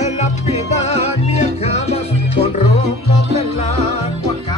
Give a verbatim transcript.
La piedad me acabas con rumbo de la